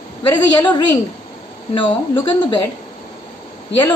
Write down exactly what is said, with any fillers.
Where is the yellow ring? No, look in the bed. Yellow